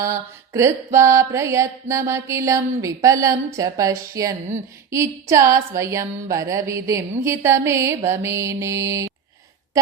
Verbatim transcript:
कृत्वा प्रयत्नमखिलं विफलं च पश्यन् इच्छा स्वयं वरविधिं हितमेव मेने।